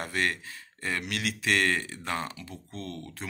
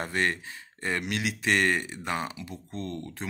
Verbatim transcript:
avait euh, milité dans beaucoup de